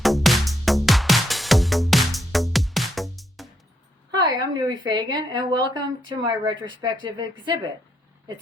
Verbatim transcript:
Hi, I'm Nui Fagan, and welcome to my retrospective exhibit. It's